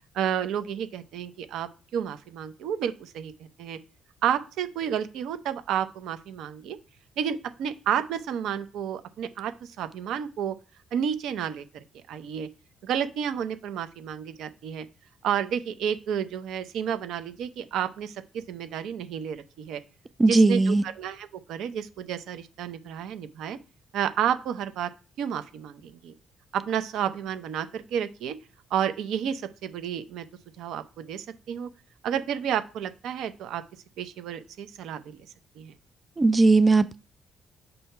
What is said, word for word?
अ, लोग यही कहते हैं कि आप क्यों माफ़ी माँगती हो? वो बिल्कुल सही कहते हैं। आपसे कोई गलती हो तब आप माफ़ी माँगिए, लेकिन अपने आत्मसम्मान को, अपने आत्म स्वाभिमान को नीचे ना लेकर के आइए। गलतियाँ होने पर माफ़ी माँगी जाती है और देखिए एक जो है सीमा बना लीजिए कि आपने सबकी ज़िम्मेदारी नहीं ले रखी है। जिसने जो जी। करना है वो करे, जिसको जैसा रिश्ता निभ रहा है निभाए। अ, आप हर बात क्यों माफ़ी माँगेंगी? अपना स्वाभिमान बना कर के रखिए और यही सबसे बड़ी मैं तो सुझाव आपको दे सकती हूँ। अगर फिर भी आपको लगता है तो आप किसी पेशेवर से सलाह भी ले सकती हैं। जी, मैं आप